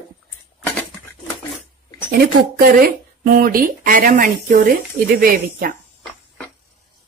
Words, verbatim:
ഇനി കുക്കർ മൂടി അരമണിക്കൂർ ഇത് വേവിക്കാം.